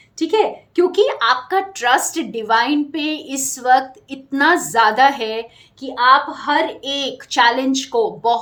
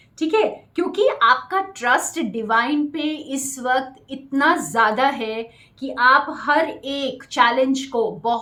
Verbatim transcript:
ठीक है, क्योंकि आपका ट्रस्ट डिवाइन पे इस वक्त इतना ज़्यादा है कि आप हर एक चैलेंज को बहुत